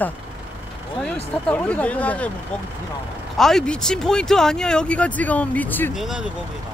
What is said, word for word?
장영 씨 탔다 어디 갈 건데? 아이 미친 포인트 아니야 여기가 지금 미친.